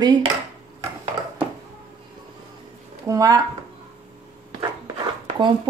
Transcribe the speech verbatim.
com a com